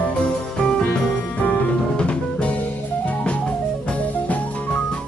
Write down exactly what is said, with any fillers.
(no speech)